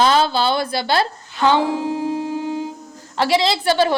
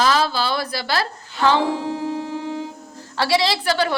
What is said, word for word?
आ वाव जबर हम। अगर एक जबर हो